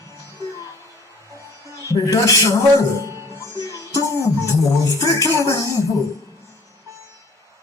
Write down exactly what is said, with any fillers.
बेटा शहर, तुम बोलते क्यों नहीं हो?